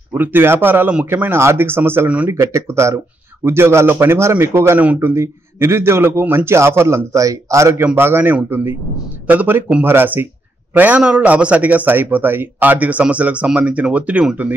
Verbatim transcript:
వృత్తి వ్యాపారాల్లో ముఖ్యమైన ఆర్థిక సమస్యల నుండి గట్టెక్కుతారు. ఉద్యోగాల్లో పనిభారం ఎక్కువగానే ఉంటుంది. నిరుద్యోగులకు మంచి ఆఫర్లు అందుతాయి. ఆరోగ్యం బాగానే ఉంటుంది. తదుపరి కుంభరాశి. ప్రయాణాలు లాభసాటిగా సాగిపోతాయి. ఆర్థిక సమస్యలకు సంబంధించిన ఒత్తిడి ఉంటుంది.